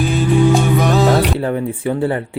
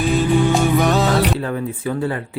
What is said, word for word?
La bendición del Altísimo.